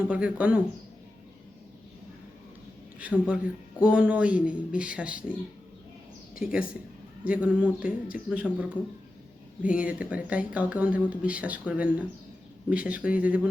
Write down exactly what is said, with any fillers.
সম্পর্কে কোনো সম্পর্কে কোনোই নেই, বিশ্বাস নেই, ঠিক আছে? যে কোনো মুহূর্তে যে কোনো সম্পর্ক ভেঙে যেতে পারে, তাই কাউকে আমাদের মতো বিশ্বাস করবেন না। বিশ্বাস করে যদি